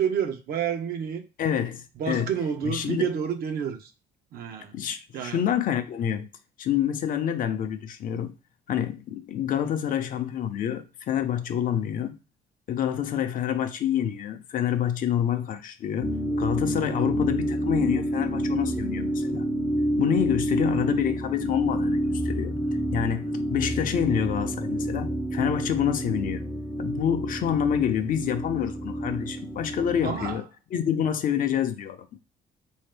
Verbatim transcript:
söylüyoruz. Bayern Münih'in Evet, evet. baskın olduğu lige Şimdi doğru dönüyoruz. Ha, ş- yani şundan kaynaklanıyor. Şimdi mesela neden böyle düşünüyorum? Hani Galatasaray şampiyon oluyor, Fenerbahçe olamıyor. E, Galatasaray Fenerbahçe'yi yeniyor. Fenerbahçe normal karşılıyor. Galatasaray Avrupa'da bir takıma yeniyor, Fenerbahçe ona seviniyor mesela. Bu neyi gösteriyor? Arada bir rekabetin olmadığını gösteriyor. Yani Beşiktaş'a yeniliyor Galatasaray mesela. Fenerbahçe buna seviniyor. Bu şu anlama geliyor. Biz yapamıyoruz bunu kardeşim. Başkaları yapıyor. Ama Biz de buna sevineceğiz diyor adam.